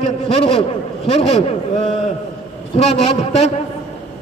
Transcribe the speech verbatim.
Sorgu, sorgu, e, suran aldık da